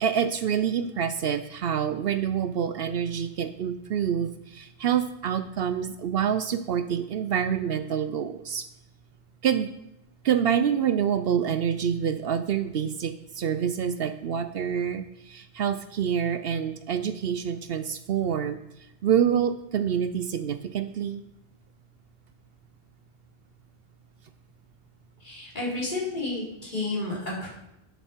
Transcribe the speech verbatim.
I- It's really impressive how renewable energy can improve health outcomes while supporting environmental goals. Could combining renewable energy with other basic services like water, healthcare, and education transform rural communities significantly? I recently came ac-